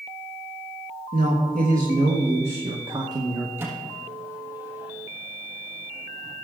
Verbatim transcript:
No, it is no use your cocking your